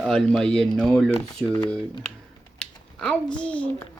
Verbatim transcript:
Alma ye ne olursun. Acı.